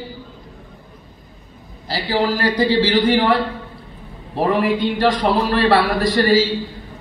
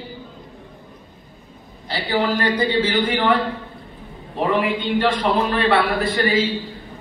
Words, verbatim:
একে অন্যের থেকে বিরোধী নয়, বরং এই তিনটা সমন্বয়ে বাংলাদেশের এই